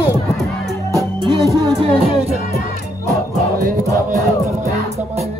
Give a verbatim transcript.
Chill, chill, chill, chill, chill. Come on, come on, come on, come on.